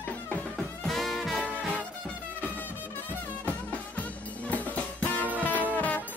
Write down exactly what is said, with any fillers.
(no speech)